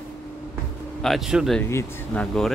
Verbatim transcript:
Chodź tutaj, idź na górę.